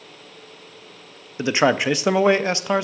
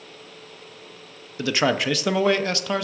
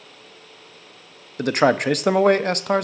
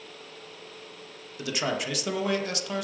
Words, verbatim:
Did the tribe chase them away? Asked Tarzan.